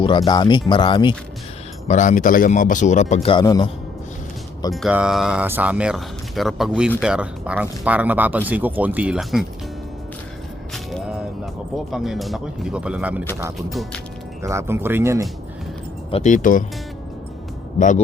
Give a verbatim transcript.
Dami, marami. Marami talaga mga basura pagka ano no. Pagka summer. Pero pag winter, parang parang napapansin ko konti lang. Yan, nako po Panginoon. Nako, hindi pa pala namin itatapon to. Tatapon ko rin yan eh. Pati ito, bago